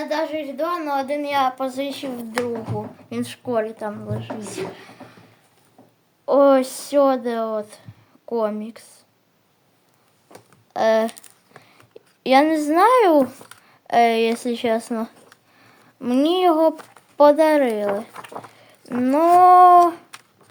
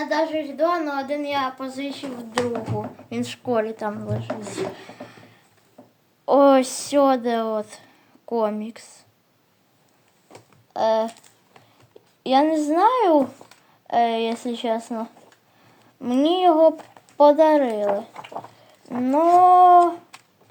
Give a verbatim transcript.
Навіть їх два, але один я позичив другу. Він в школі там лежить. Ось сюди от комікс. Е, я не знаю, е, якщо чесно. Мені його подарили. Но